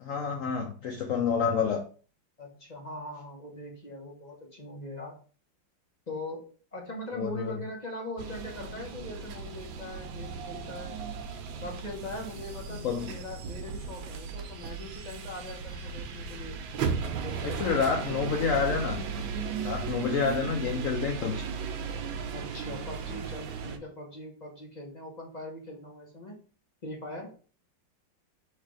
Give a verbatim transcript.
हाँ हाँ, Christopher Nolan वाला। अच्छा हाँ हाँ हाँ, वो देखिए वो बहुत अच्छी मूवी है यार। तो अच्छा मतलब और मूवी वगैरह के अलावा और क्या क्या करता है तो जैसे मूवी देखता है, गेम्स खेलता है, कब खेलता है मुझे ये बता, क्योंकि मेरा मेरे भी शौक है वो तो, तो मैं भी उसी टाइम पे आ जाया करूँगा देखने के लिए। तो एक्चुअली रात नौ बजे आ जाना, रात नौ बजे आ जाना, गेम खेलते हैं पबजी। अच्छा पबजी, चलो ठीक है, पबजी पबजी खेलते हैं, ओपन फायर भी खेलता हूँ वैसे मैं, फ्री फायर।